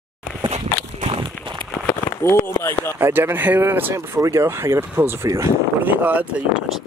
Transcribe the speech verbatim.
Oh my god. Alright, Devin, hey, wait a second before we go. I got a proposal for you. What are the odds that you touch